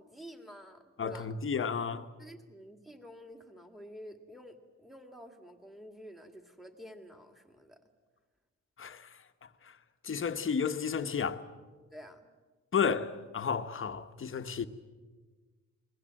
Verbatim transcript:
计嘛，啊，统计啊，就在统计中，你可能会用用用到什么工具呢？就除了电脑什么的。计算器又是计算器啊？对啊。不是，然后好，计算器。